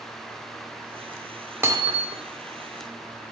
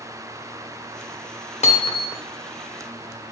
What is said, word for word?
(no speech)